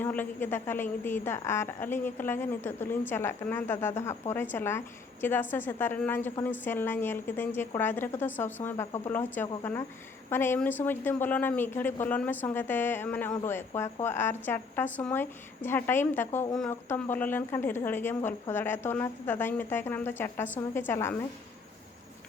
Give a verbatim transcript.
ᱦᱚᱲ ᱞᱟᱹᱜᱤᱫ ᱜᱮ ᱫᱟᱠᱟ ᱞᱤᱧ ᱤᱫᱤᱭᱮᱫᱟ ᱟᱨ ᱟᱹᱞᱤᱧ ᱮᱠᱞᱟ ᱜᱮ ᱱᱤᱛᱚᱜ ᱫᱚᱞᱤᱧ ᱪᱟᱞᱟᱜ ᱠᱟᱱᱟ᱾ ᱫᱟᱫᱟ ᱫᱚ ᱦᱟᱸᱜ ᱯᱚᱨᱮ ᱪᱟᱞᱟᱜᱼᱟᱭ, ᱪᱮᱫᱟᱜ ᱥᱮ ᱥᱮᱛᱟᱜ ᱨᱮᱱᱟᱜ ᱡᱚᱠᱷᱚᱱᱤᱧ ᱥᱮᱱ ᱞᱮᱱᱟ ᱧᱮᱞ ᱠᱤᱫᱟᱹᱧ ᱡᱮ ᱠᱚᱲᱟ ᱜᱤᱫᱽᱨᱟᱹ ᱠᱚᱫᱚ ᱥᱚᱵ ᱥᱚᱢᱚᱭ ᱵᱟᱠᱚ ᱵᱚᱞᱚ ᱦᱚᱪᱚ ᱟᱠᱚ ᱠᱟᱱᱟ᱾ ᱢᱟᱱᱮ ᱮᱢᱱᱤ ᱥᱚᱢᱚᱭ ᱡᱩᱫᱤᱢ ᱵᱚᱞᱚᱱᱟ ᱢᱤᱫ ᱜᱷᱟᱹᱲᱤᱡ ᱵᱚᱞᱚᱱ ᱢᱮ ᱥᱚᱸᱜᱮ ᱛᱮ ᱢᱟᱱᱮ ᱩᱰᱩᱠ ᱮᱫ ᱠᱚᱣᱟ ᱠᱚ, ᱟᱨ ᱪᱟᱨᱴᱟ ᱥᱚᱢᱚᱭ ᱡᱟᱦᱟᱸ ᱴᱟᱭᱤᱢ ᱛᱟᱠᱚ ᱩᱱ ᱚᱠᱛᱚᱢ ᱵᱚᱞᱚ ᱞᱮᱱᱠᱷᱟᱱ ᱰᱷᱮᱨ ᱜᱷᱟᱹᱲᱤᱡ ᱜᱮᱢ ᱜᱚᱞᱯᱷᱚ ᱫᱟᱲᱮᱭᱟᱜᱼᱟ᱾ ᱛᱚ ᱚᱱᱟᱛᱮ ᱫᱟᱫᱟᱧ ᱢᱮᱛᱟᱭ ᱠᱟᱱᱟ ᱟᱢ ᱫᱚ ᱪᱟᱨᱴᱟ ᱥᱚᱢᱚᱭ ᱜᱮ ᱪᱟᱞᱟᱜ ᱢᱮ।